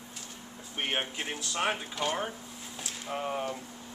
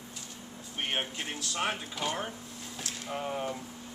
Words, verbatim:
If we uh, get inside the car, um,